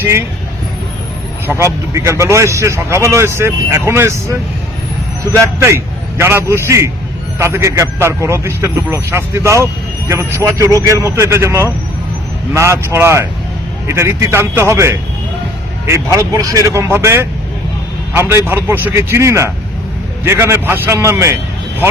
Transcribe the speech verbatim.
সকাল বিকালবেলাও এসছে, সকালবেলাও এসছে, এখনো এসছে। শুধু একটাই, যারা দোষী তাদেরকে গ্রেপ্তার করো, দৃষ্টান্তমূলক শাস্তি দাও, যেন ছোঁয়াচে রোগের মতো এটা যেন না ছড়ায়। এটা রীতি টানতে হবে। এই ভারতবর্ষে এরকম ভাবে আমরা এই ভারতবর্ষকে চিনি না, যেখানে ভাষার নামে